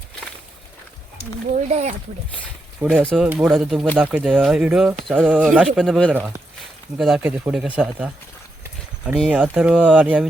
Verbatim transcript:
board आहे पुढे पुढे असं बोर्ड आता तुमका दाखवते व्हिडिओ लास्टपर्यंत बघत राहा तुमका दाखवते पुढे कसं आता आणि अथर्व आणि आम्ही